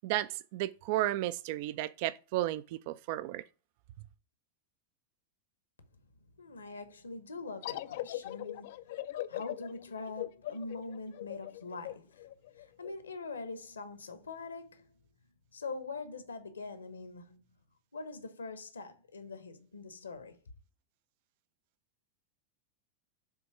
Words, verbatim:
That's the core mystery that kept pulling people forward. Hmm, I actually do love that question. How do we trap a moment made of life? I mean, it already sounds so poetic. So where does that begin? I mean, what is the first step in the his, in the story?